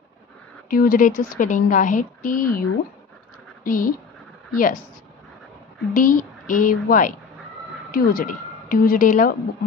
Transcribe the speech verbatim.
ट्यूजडेचं spelling आहे T U E S D A Y Tuesday. ट्यूजडेला